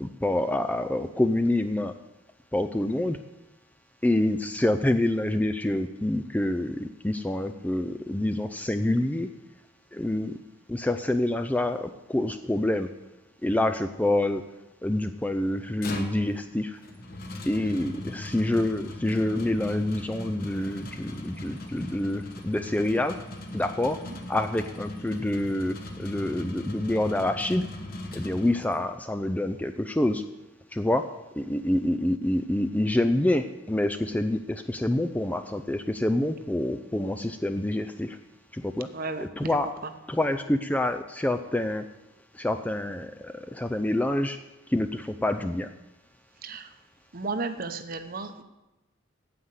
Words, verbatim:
pas communément par tout le monde, et certains mélanges, bien sûr, qui, que, qui sont un peu, disons, singuliers, euh, ces mélanges-là causent problème. Et là, je parle du point de vue digestif. Et si je, si je mélange, disons, de, de, de, de, de céréales, d'accord, avec un peu de, de, de, de beurre d'arachide, eh bien oui, ça, ça me donne quelque chose, tu vois. Et, et, et, et, et, et j'aime bien, mais est-ce que c'est est-ce que c'est bon pour ma santé? Est-ce que c'est bon pour, pour mon système digestif? Tu comprends? Ouais, ouais, toi, toi est-ce que tu as certains, certains, euh, certains mélanges qui ne te font pas du bien? Moi-même, personnellement,